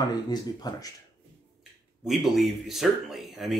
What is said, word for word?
It needs to be punished. We believe, certainly. I mean,